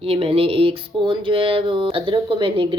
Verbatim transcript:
ये मैंने एक स्पून जो है वो अदरक को मैंने